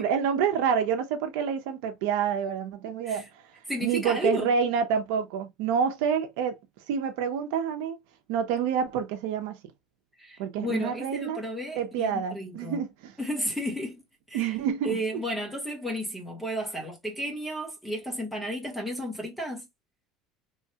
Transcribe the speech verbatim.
El nombre es raro, yo no sé por qué le dicen Pepiada, de verdad, no tengo idea. ¿Significa algo? Ni porque es reina tampoco. No sé, eh, si me preguntas a mí, no tengo idea por qué se llama así. Porque es Bueno, una este lo reina probé bien pepiada. rico. Sí. Eh, bueno, entonces buenísimo, puedo hacer los tequeños y estas empanaditas también son fritas.